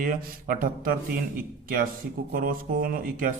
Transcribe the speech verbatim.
अठहत्तर तीन इक्यासी को क्रॉस को इक्यासी